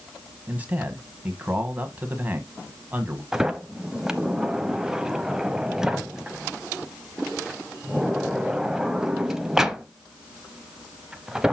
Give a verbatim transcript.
Instead, he crawled up to the bank, underwater.